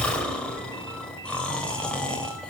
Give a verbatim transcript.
(no speech)